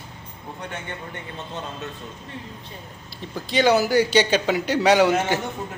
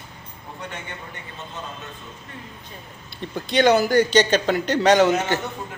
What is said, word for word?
இப்போ கீழே வந்து கேக் கட் பண்ணிட்டு மேலே வந்து